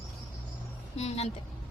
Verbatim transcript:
అంతే.